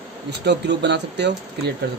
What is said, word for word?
Stock group बना सकते हो, क्रिएट कर सकते हो।